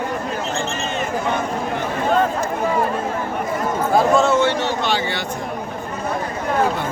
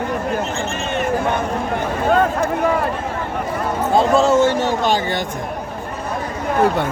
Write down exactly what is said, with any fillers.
তারপরে ওই নৌকা আগে আছে।